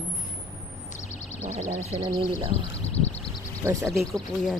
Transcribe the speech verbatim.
Wala na siya naninilaw. First a day ko po yan.